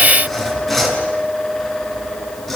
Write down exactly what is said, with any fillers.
(no speech)